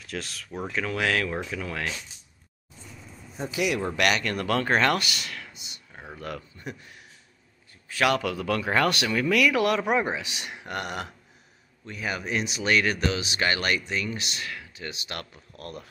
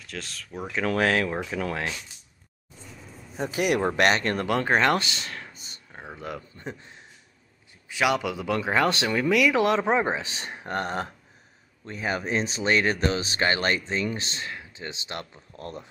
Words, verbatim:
Just working away, working away. Okay, we're back in the bunker house, or the shop of the bunker house, and we've made a lot of progress. Uh, we have insulated those skylight things to stop all the